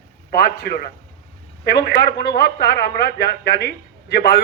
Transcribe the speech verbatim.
বাদ ছিল না এবং এর মনোভাব তার আমরা জানি যে বাল্য